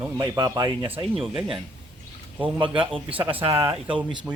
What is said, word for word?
May ipapayo niya sa inyo, ganyan. Kung mag-umpisa ka sa ikaw mismo